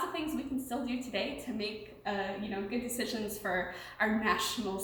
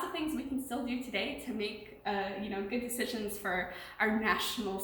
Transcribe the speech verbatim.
of things we can still do today to make uh, you know, good decisions for our national